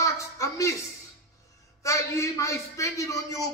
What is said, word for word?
amiss, that ye may spend it on your